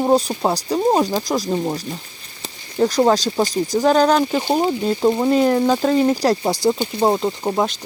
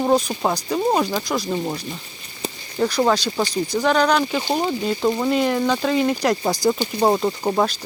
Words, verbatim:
В росу пасти можна, чого ж не можна, якщо ваші пасуться. Зараз ранки холодні, то вони на траві не хочуть пасти, ото хіба ото тако, бачите.